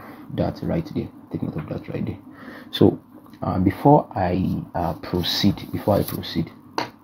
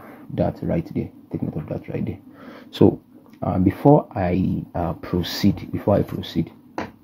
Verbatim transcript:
that right there. Take note of that right there. So uh, before I uh, proceed, before I proceed,